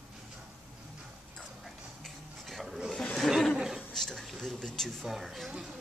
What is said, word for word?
Not really. Just a little bit too far.